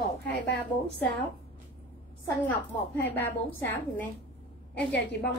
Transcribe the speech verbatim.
một hai ba bốn sáu. Xanh ngọc một hai ba bốn sáu thì em. Em chào chị Bông